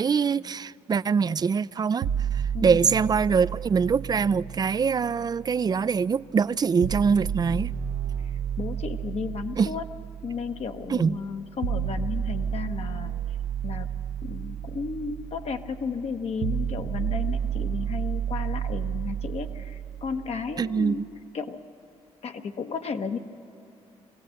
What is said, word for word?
với ba mẹ chị hay không á, để xem coi rồi có gì mình rút ra một cái ờ, cái gì đó để giúp đỡ chị trong việc này. Bố chị thì đi vắng suốt nên kiểu mà không ở gần nên thành ra là là cũng tốt đẹp thôi, không vấn đề gì. Nhưng kiểu gần đây mẹ chị thì hay qua lại nhà chị ấy, con cái Ừ. kiểu tại vì cũng có thể là như